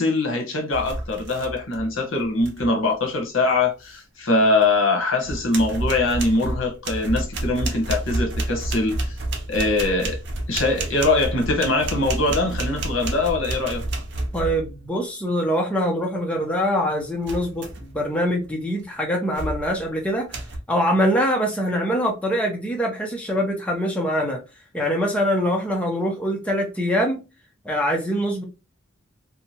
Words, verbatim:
هيتشجع اكتر. دهب احنا هنسافر ممكن أربعتاشر ساعة، فحاسس الموضوع يعني مرهق. ناس كتيرة ممكن تعتذر تكسل. آه، شا- ايه رأيك؟ متفق معايا في الموضوع ده؟ خلينا في الغردقة ولا ايه رأيك؟ طيب بص، لو احنا هنروح الغردقة عايزين نظبط برنامج جديد، حاجات ما عملناهاش قبل كده او عملناها بس هنعملها بطريقة جديدة بحيث الشباب يتحمسوا معانا. يعني مثلا لو احنا هنروح قول تلات ايام، آه، عايزين نظبط